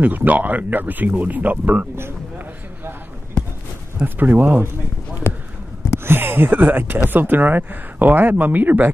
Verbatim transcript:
He goes, no, I've never seen one that's not burnt. That's pretty wild. Did I test something right? Oh, I had my meter back